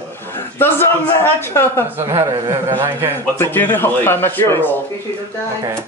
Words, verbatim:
Doesn't matter! Doesn't matter, then I can't... What's the game? Like, your roll. Okay.